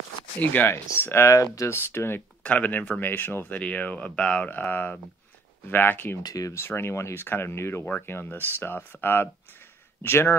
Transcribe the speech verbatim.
Hey guys, uh, just doing a kind of an informational video about um, vacuum tubes for anyone who's kind of new to working on this stuff. Uh, generally